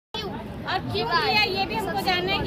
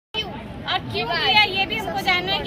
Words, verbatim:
और क्यों किया ये भी हमको जानना है।